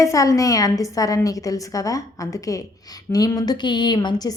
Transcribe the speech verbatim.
సందేశాలని అందిస్తారని నీకు తెలుసు కదా. అందుకే నీ ముందుకి ఈ మంచి